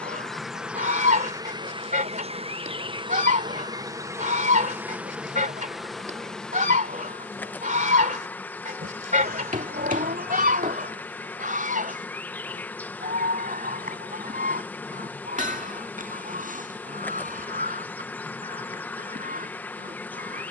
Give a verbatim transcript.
(no speech)